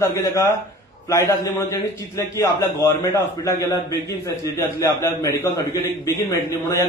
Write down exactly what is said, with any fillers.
सारखे ताका फ्लायट आसली म्हणून त्यांनी चिंतले की आपल्या गव्हर्नमेंट हॉस्पिटलाक गेल्यार बेगीन फॅसिलिटी आसली, आपल्या मेडिकल सर्टिफिकेट बेगीन मेळटली म्हणून